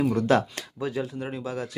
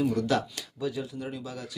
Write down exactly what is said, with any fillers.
मृदा व जलसंधारण विभागाचे